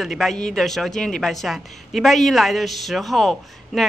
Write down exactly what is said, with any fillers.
礼拜一的时候，今天礼拜三，礼拜一来的时候，那